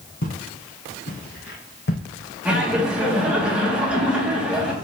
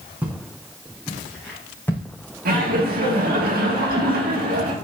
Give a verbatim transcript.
(no speech)